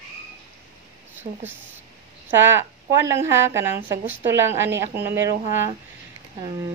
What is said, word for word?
So sa kuan lang ha, kanang sa gusto lang ani akong numero ha. Um,